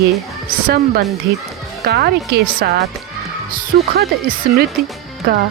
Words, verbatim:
संबंधित कार्य के साथ सुखद स्मृति का